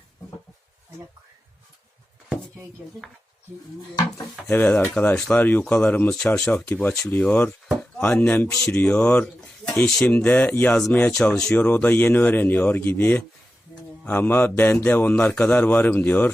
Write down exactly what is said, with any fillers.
Evet arkadaşlar, yukalarımız çarşaf gibi açılıyor. Annem pişiriyor. Eşim de yazmaya çalışıyor. O da yeni öğreniyor gibi. Ama ben de onlar kadar varım diyor.